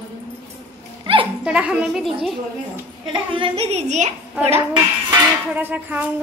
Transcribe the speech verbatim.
थोड़ा हमें भी दीजिए, थोड़ा हमें भी दीजिए, थोड़ा मैं थोड़ा सा खाऊंगा।